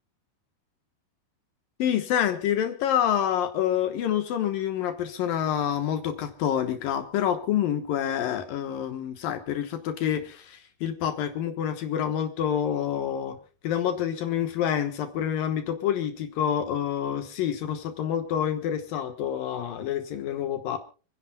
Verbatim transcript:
Sì, senti, in realtà eh, io non sono di una persona molto cattolica, però comunque, ehm, sai, per il fatto che il Papa è comunque una figura molto, che dà molta, diciamo, influenza pure nell'ambito politico, eh, sì, sono stato molto interessato alle elezioni del nuovo Papa.